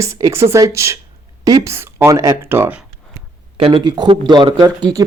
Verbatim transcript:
exercise tips on actor কেন কি খুব দরকার কি কি